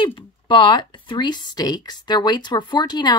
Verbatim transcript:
bought three steaks. Their weights were fourteen ounces.